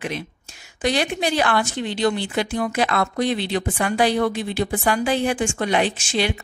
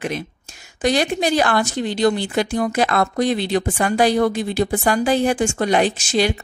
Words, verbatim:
करें। तो ये थी मेरी आज की वीडियो। उम्मीद करती हूँ कि आपको ये वीडियो पसंद आई होगी। वीडियो पसंद आई है तो इसको लाइक शेयर